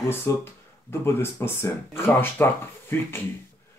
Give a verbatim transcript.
гласът да бъде спасен. Хаштаг Фики.